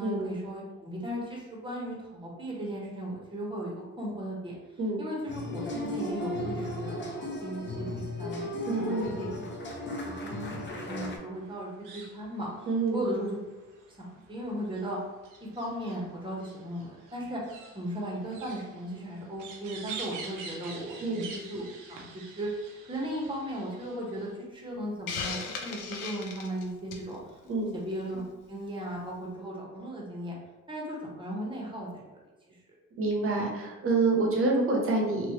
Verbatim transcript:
呢，也可以嗯。稍微补一但是其实关于逃避这件事情，我其实会有一个困惑的点。因为嗯。就是我现在也有意识地逃避一些聚餐，就是我最近可能有时候会招人去聚餐嘛，我有的时候就嗯。不想去。因为我会觉得一方面我着急写论文，但是怎么说吧，一顿饭的时间其实还是 OK 的，但是我就会觉得我必嗯。须得去吃。可是另一方面我就会觉得去吃又能怎么样，可以去问问他们一些这种写嗯。毕业论文的经验啊，包括之后找工作的经验，但是就整个人会内耗在这里，其实。明白，嗯，我觉得如果在你